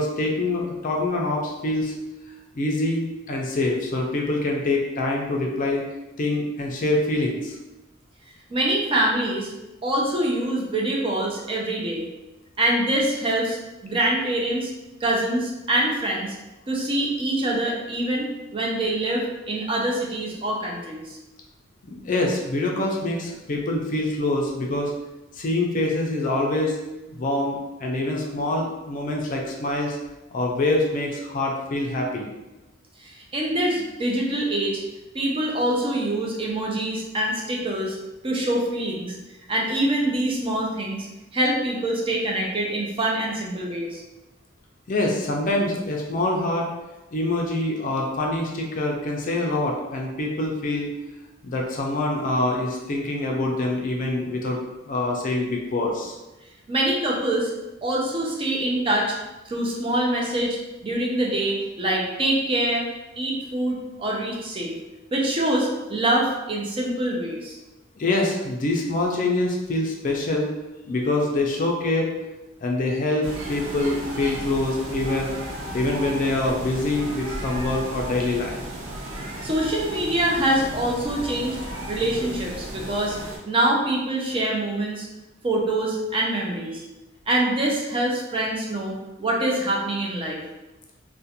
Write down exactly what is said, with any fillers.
Taking, talking on apps feels easy and safe, so people can take time to reply, think, and share feelings. Many families also use video calls every day, and this helps grandparents, cousins, and friends to see each other even when they live in other cities or countries. Yes, video calls makes people feel close because seeing faces is always warm, and even small moments like smiles or waves makes heart feel happy. In this digital age, people also use emojis and stickers to show feelings, and even these small things help people stay connected in fun and simple ways. Yes, sometimes a small heart emoji or funny sticker can say a lot, and people feel that someone uh, is thinking about them even without uh, saying big words. Many couples also stay in touch through small message during the day like take care, eat food or reach safe, which shows love in simple ways. Yes, these small changes feel special because they show care and they help people feel close even even when they are busy with some work or daily life. Social media has also changed relationships because now people share moments, photos, and memories. And this helps friends know what is happening in life.